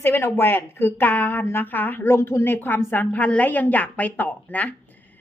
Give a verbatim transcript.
เซเว่นออฟแวนคือการนะคะลงทุนในความสัมพันธ์และยังอยากไปต่อนะ